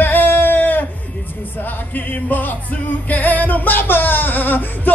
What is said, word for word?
いつく先もつけのまま